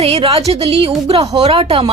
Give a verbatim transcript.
ರಾಜ್ಯದಲ್ಲಿ ಉಗ್ರ ಹೋರಾಟ